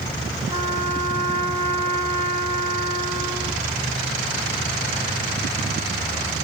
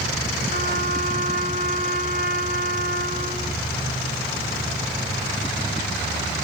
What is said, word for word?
(no speech)